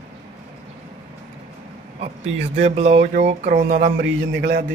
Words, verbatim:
ਆ ਪੀਸ ਦੇ ਬਲੌਕ ਚੋਂ ਕਰੋਨਾ ਦਾ ਮਰੀਜ਼ ਨਿਕਲਿਆ।